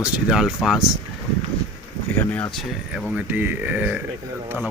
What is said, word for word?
মসজিদে আলফাজ এখানে আছে এবং এটি